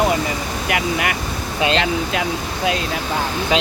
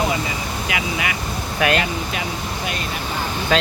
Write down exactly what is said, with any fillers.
จันนะใส่จันจันใส่น้ำปลาใส่